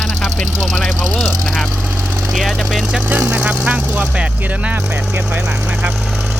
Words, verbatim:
นะครับเป็นพวงมาลัย power นะครับเกียร์จะเป็นชัตเทิลนะครับข้างตัวแปดเกียร์หน้าแปดเกียร์ถอยหลังนะครับ